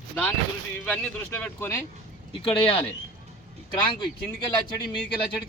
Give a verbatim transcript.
దాన్ని దృష్టి ఇవన్నీ దృష్టిలో పెట్టుకొని ఇక్కడ వేయాలి. క్రాంక్ కిందికి వెళ్ళి వచ్చేది మీదికి వెళ్ళి వచ్చేది